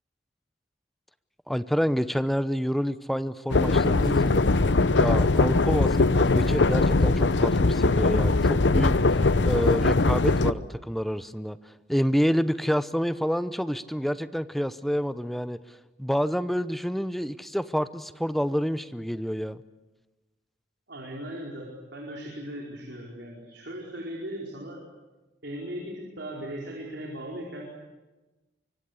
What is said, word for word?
Alperen geçenlerde Euroleague Final Four maçlarını izledim. Ya Moldova bu gece gerçekten çok farklı bir seviye ya. Çok büyük e, rekabet var takımlar arasında. N B A ile bir kıyaslamayı falan çalıştım. Gerçekten kıyaslayamadım yani. Bazen böyle düşününce ikisi de farklı spor dallarıymış gibi geliyor ya. Aynen aynen zaten. Ben de o şekilde düşünüyorum yani. Şöyle söyleyebilirim sana. N B A bir tık daha bireysel yeteneğe bağlıyken